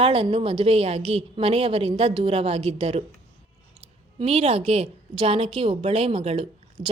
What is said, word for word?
ಮೀರಾಳನ್ನು ಮದುವೆಯಾಗಿ ಮನೆಯವರಿಂದ ದೂರವಾಗಿದ್ದರು. ಮೀರಾಗೆ ಜಾನಕಿ ಒಬ್ಬಳೇ ಮಗಳು.